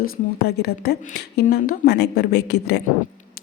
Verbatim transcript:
ಸ್ಮೂತಾಗಿರುತ್ತೆ. ಇನ್ನೊಂದು ಮನೆಗೆ ಬರಬೇಕಿದ್ರೆ